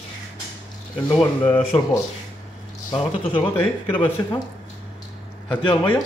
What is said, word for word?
اللي هو الشربات. بعد ما حطيت الشربات اهي كده بسيتها، هديها الميه